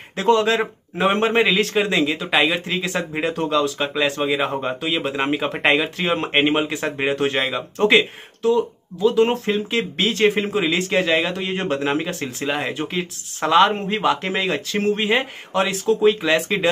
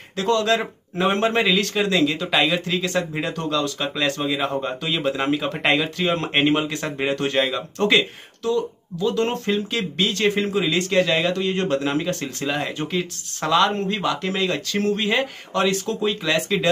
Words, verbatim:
देखो अगर नवंबर में रिलीज कर देंगे तो टाइगर थ्री के साथ भिड़त होगा, उसका क्लैश वगैरह होगा, तो ये बदनामी का, फिर टाइगर थ्री और एनिमल के साथ भिड़त हो जाएगा। ओके, तो वो दोनों फिल्म के बीच ये फिल्म को रिलीज किया जाएगा। तो ये जो बदनामी का सिलसिला है, जो कि सलार मूवी वाकई में एक अच्छी मूवी है और इसको कोई क्लैश की डर